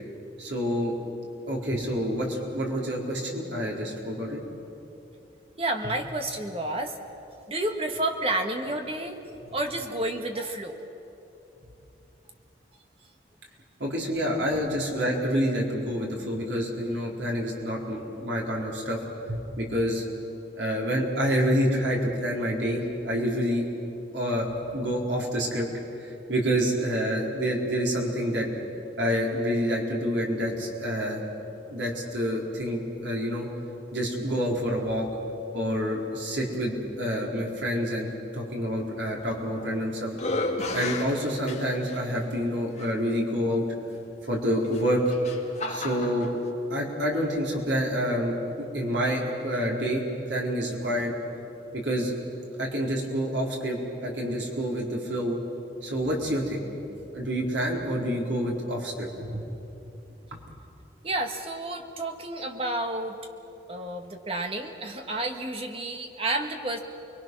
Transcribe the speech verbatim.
So, okay, so what's what was your question? I just forgot it. Yeah, my question was, do you prefer planning your day or just going with the flow? Okay, so yeah, I just like, really like to go with the flow because you know planning is not m- my kind of stuff. Because uh, when I really try to plan my day, I usually uh, go off the script because uh, there there is something that I really like to do, and that's uh, that's the thing. Uh, you know, just go out for a walk or sit with uh, my friends and talking about uh, talk about random stuff. And also sometimes I have to you know uh, really go out for the work. So i i don't think so plan um in my uh, day planning is required because I can just go off script, I can just go with the flow. So what's your thing? Do you plan or do you go with off script? Yeah, so talking about uh, the planning, I usually, I'm the person.